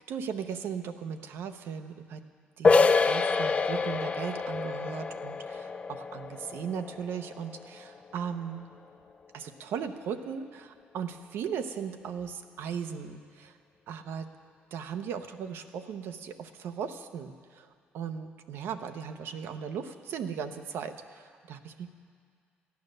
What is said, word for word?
Du, ich habe mir gestern einen Dokumentarfilm über die Auf und Brücken der Welt angehört und auch angesehen natürlich. Und ähm, also tolle Brücken und viele sind aus Eisen. Aber da haben die auch darüber gesprochen, dass die oft verrosten. Und naja, weil die halt wahrscheinlich auch in der Luft sind die ganze Zeit. Und da habe ich mich